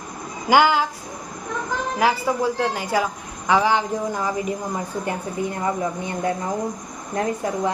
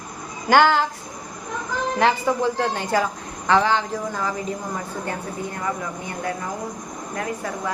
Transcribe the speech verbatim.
નાક્સ નાક્સ તો બોલતો જ નહીં. ચાલો હવે આવજો, નવા વિડીયોમાં મળશું. ત્યાં સુધી નવા બ્લોગની અંદર નવું નવી શરૂઆત.